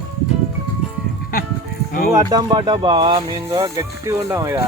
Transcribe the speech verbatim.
నువ్వు అడ్డం పడ్డా బావా, మేము గట్టిగా ఉన్నాం ఇక.